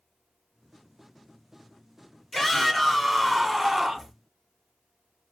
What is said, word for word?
Get off!